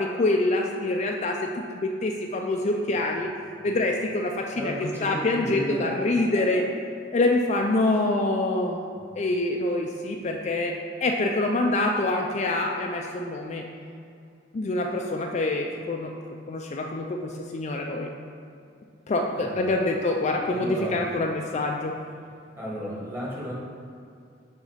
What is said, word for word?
quella, in realtà, se tu ti mettessi i famosi occhiali, vedresti che è una faccina che sta piangendo da ridere. E lei mi fa no. E noi sì, perché è perché l'ho mandato anche a e ha messo il nome di una persona che conosceva comunque questa signora. Noi però abbiamo detto guarda, puoi modificare ancora il messaggio. Allora lancio una